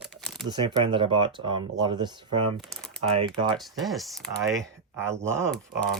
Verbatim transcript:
the same friend that I bought um, a lot of this from, I got this. I I love um,